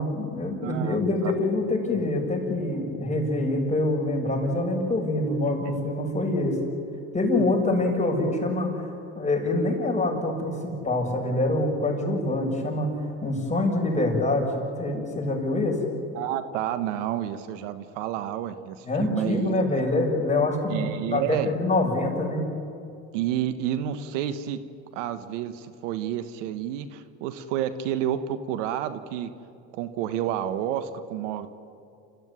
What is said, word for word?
Eu, eu, depois vou ter que ver, até que rever ele para eu lembrar, mas eu lembro que eu vi do Morgan Freeman, foi esse. Teve um outro também que eu vi que chama, é, ele nem era o ator principal, sabe? Ele era o coadjuvante, chama Um Sonho de Liberdade. Você, você já viu esse? Ah, tá, não, isso eu já ouvi falar, ué. Esse é filme antigo, aí, né, velho? Eu acho que da década de noventa, né? E, e não sei se, às vezes, se foi esse aí, ou se foi aquele O Procurado que concorreu a Oscar com Morgan